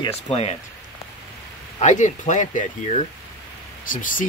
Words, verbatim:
Yes, plant. I didn't plant that here. Some seeds.